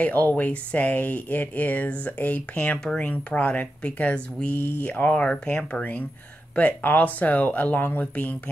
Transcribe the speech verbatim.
I always say it is a pampering product because we are pampering, but also along with being